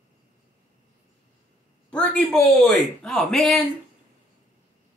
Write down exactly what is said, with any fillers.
Brittany Boyd. Oh, man.